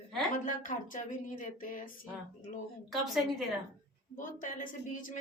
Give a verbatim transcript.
मतलब खर्चा भी नहीं देते ऐसे हाँ। लोग। कब से नहीं दे रहा? बहुत पहले से, बीच में